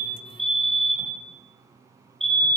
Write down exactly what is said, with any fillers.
(no speech)